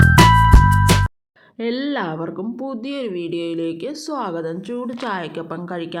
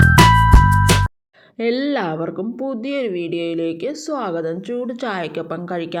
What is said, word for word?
എല്ലാവർക്കും പുതിയൊരു വീഡിയോയിലേക്ക് സ്വാഗതം. ചൂട് ചായക്കൊപ്പം കഴിക്കാൻ